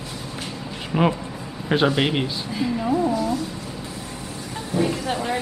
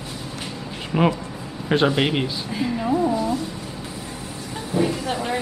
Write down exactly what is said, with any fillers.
Smoke. Here's our babies. No. Babies that were